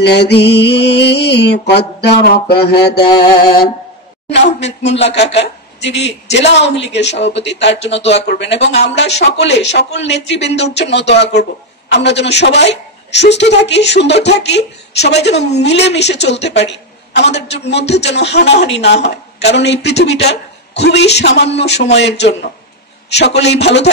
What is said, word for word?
الذي قدر فهدى আহমেদ মোল্লা কাকা যিনি জেলা আওয়ামী লীগের সভাপতি তার জন্য দোয়া করবেন এবং আমরা সকলে সকল নেতৃবৃন্দর জন্য দোয়া করব আমরা যেন সবাই সুস্থ থাকি সুন্দর থাকি সবাই যেন মিলেমিশে চলতে পারি আমাদের মধ্যে যেন হানাহানি না হয় কারণ এই পৃথিবীটা খুবই সামান্য সময়ের জন্য সকলেই ভালো